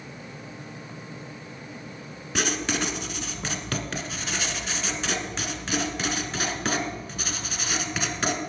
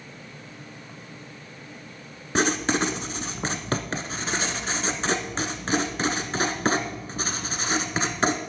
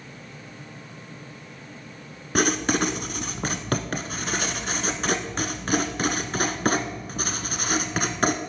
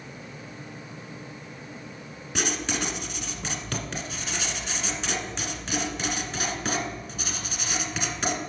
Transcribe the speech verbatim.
(no speech)